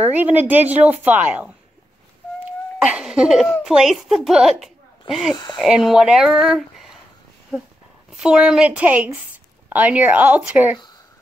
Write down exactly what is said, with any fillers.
or even a digital file. Place the book in whatever form it takes on your altar.